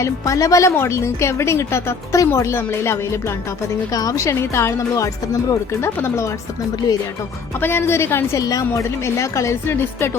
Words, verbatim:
പല പല മോഡൽ നിങ്ങൾക്ക് എവിടെയും കിട്ടാത്ത അത്രയും മോഡൽ നമ്മളതിൽ അവൈലബിൾ ആണ് കേട്ടോ. അപ്പോൾ നിങ്ങൾക്ക് ആവശ്യമാണെങ്കിൽ താഴെ നമ്മൾ വാട്സ്ആപ്പ് നമ്പർ കൊടുക്കുന്നുണ്ട്. അപ്പോൾ നമ്മൾ വാട്സ്ആപ്പ് നമ്പറിൽ വരിക കേട്ടോ. അപ്പോൾ ഞാനിതുവരെ കാണിച്ച എല്ലാ മോഡലും എല്ലാ കളേഴ്സിനും ഡിസ്പ്ലേ